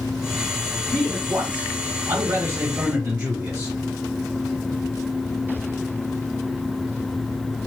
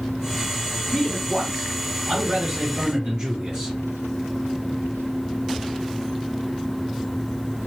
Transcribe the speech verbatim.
Read it at once. I would rather say Bernard than Julius.